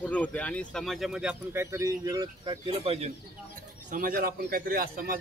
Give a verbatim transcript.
पूर्ण होते आणि समाजामध्ये आपण काहीतरी वेगळं केलं पाहिजे. समाजाला आपण काहीतरी समाज